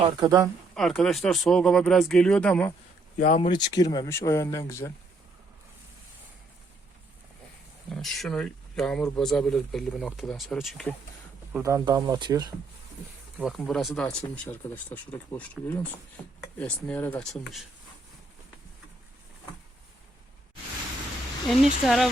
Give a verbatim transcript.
Arkadan arkadaşlar soğuk hava biraz geliyordu ama yağmur hiç girmemiş. O yönden güzel. Yani şunu yağmur bozabilir belli bir noktadan sonra. Çünkü buradan damlatıyor. Bakın burası da açılmış arkadaşlar. Şuradaki boşluğu görüyor musun? Esneyerek açılmış. Enişte araba